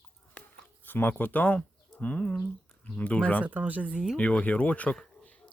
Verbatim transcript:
Смакота. М-м, дуже. Ми це там вже з'їли. І огірочок.